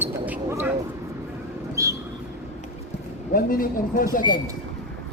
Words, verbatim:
one minute and four seconds.